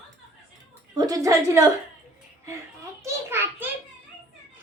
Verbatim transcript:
প্রচুর ঝাল ছিল।